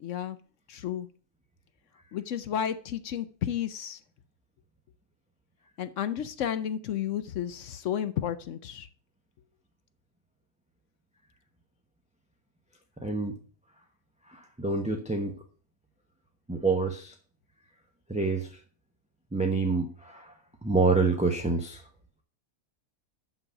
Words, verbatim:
Yeah, true. Which is why teaching peace and understanding to youth is so important. And don't you think wars raise many m- moral questions?